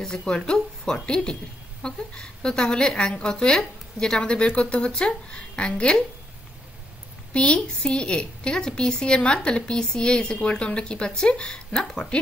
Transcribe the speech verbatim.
is equal to forty degree. ওকে, তো তাহলে অতএব যেটা আমাদের বের করতে হচ্ছে অ্যাঙ্গেল P C A, ঠিক আছে, P C A এর মান, তাহলে P C A is equal to আমরা কি পাচ্ছি না forty